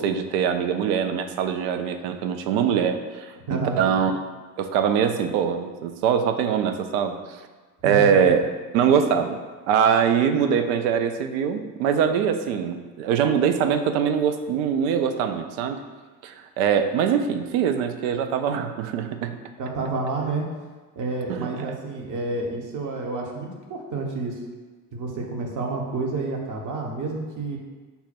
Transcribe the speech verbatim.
de ter amiga mulher, na minha sala de engenharia mecânica não tinha uma mulher, então eu ficava meio assim, pô, só, só tem homem nessa sala. É, não gostava. Aí mudei para engenharia civil, mas ali, assim, eu já mudei sabendo que eu também não, gost, não, não ia gostar muito, sabe? É, mas enfim, fiz, né? Porque eu já tava lá. Já tava lá, né? É, mas assim, é, isso eu, eu acho muito importante isso, de você começar uma coisa e acabar, mesmo que